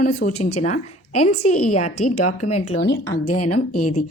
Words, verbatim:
సూచించిన ఎన్సీఈఆర్టీ డాక్యుమెంట్లోని అధ్యయనం ఏది?